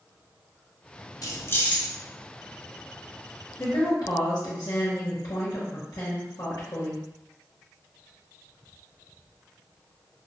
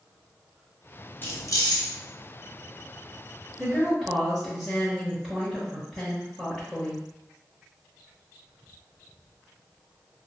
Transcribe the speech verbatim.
The girl paused, examining the point of her pen thoughtfully.